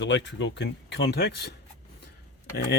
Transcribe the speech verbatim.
electrical con contacts, and